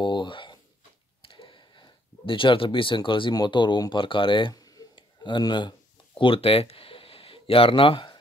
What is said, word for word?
de ce ar trebui să încălzim motorul în parcare, în curte, iarna.